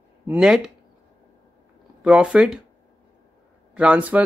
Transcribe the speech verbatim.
net profit transfer